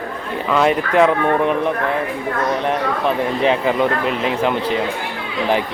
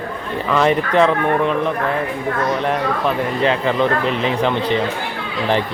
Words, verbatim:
ആയിരത്തി അറുന്നൂറുകളിലൊക്കെ ഇതുപോലെ ഒരു പതിനഞ്ച് ഏക്കറിൽ ഒരു ബിൽഡിംഗ് സമുച്ചയം ഉണ്ടാക്കി.